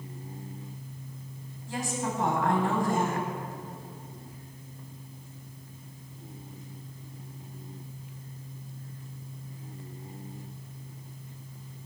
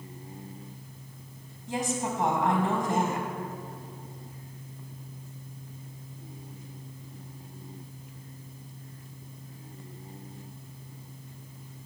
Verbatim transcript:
Yes, Papa, I know that.